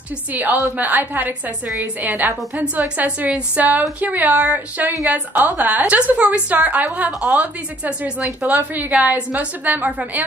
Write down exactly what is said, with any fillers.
to see all of my iPad accessories and Apple Pencil accessories, so here we are showing you guys all that. Just before we start, I will have all of these accessories linked below for you guys. Most of them are from Amazon.